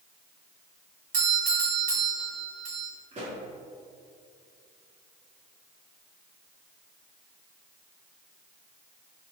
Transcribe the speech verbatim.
(no speech)